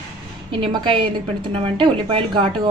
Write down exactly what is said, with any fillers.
ఈ నిమ్మకాయ ఎందుకు పెడుతున్నామంటే ఉల్లిపాయలు ఘాటుగా